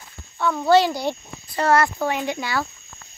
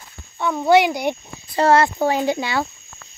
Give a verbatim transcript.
um, landed, so I have to land it now.